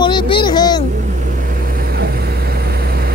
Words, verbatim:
Morir virgen.